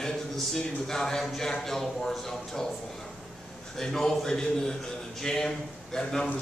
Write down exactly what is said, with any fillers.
into the city without having Jack Delabar's um, telephone number. They know if they get in a, in a jam, that number